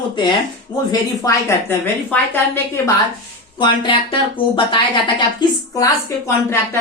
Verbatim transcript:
होते हैं वो वेरीफाई करते हैं। वेरीफाई करने के बाद कॉन्ट्रैक्टर को बताया जाता है कि आप किस क्लास के कॉन्ट्रैक्टर